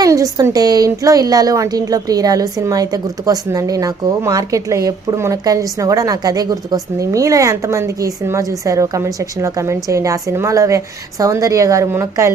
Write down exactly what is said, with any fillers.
చూస్తుంటే ఇంట్లో ఇల్లాలు వంటింట్లో ప్రియురాలు సినిమా అయితే గుర్తుకొస్తుందండి నాకు. మార్కెట్లో ఎప్పుడు మునక్కాయలు చూసినా కూడా నాకు అదే గుర్తుకొస్తుంది. మీలో ఎంతమందికి ఈ సినిమా చూసారో కమెంట్ సెక్షన్లో కమెంట్ చేయండి. ఆ సినిమాలో సౌందర్య గారు మునక్కాయలు